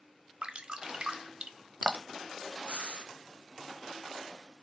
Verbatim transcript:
(no speech)